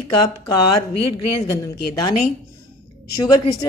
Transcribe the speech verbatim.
cup car wheat grains गंदम के दाने, शुगर क्रिस्टल